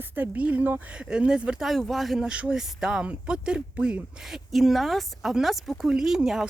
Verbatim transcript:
стабільно не звертай уваги на щось там, потерпи. І нас, а в нас покоління,